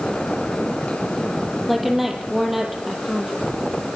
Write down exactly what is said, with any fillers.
Like a knight worn out by conflict.